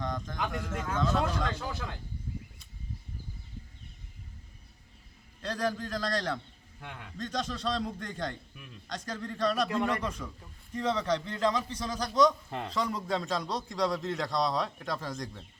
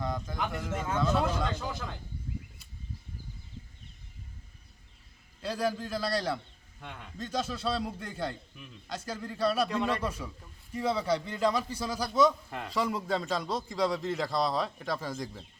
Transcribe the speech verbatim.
এই দেন বিড়িটা লাগাইলাম। বিড়ি তো আসলে সবাই মুখ দিয়ে খাই, আজকের বিড়ি খাওয়াটা ভিন্ন কৌশল। কিভাবে খাই, বিড়িটা আমার পিছনে থাকবো, সল মুখ দিয়ে আমি টানবো, কিভাবে বিড়িটা খাওয়া হয় এটা আপনারা দেখবেন।